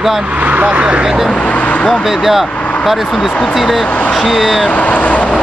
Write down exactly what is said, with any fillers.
La fel, vedem, vom vedea care sunt discuțiile și